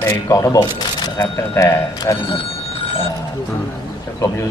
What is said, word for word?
ในกองทัพบกนะครับตั้งแต่ท่านกรมยุทธ